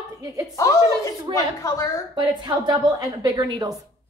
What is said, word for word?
It's oh, it's ripped, one color, but it's held double and bigger needles.